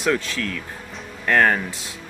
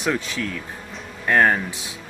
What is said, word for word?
so cheap, and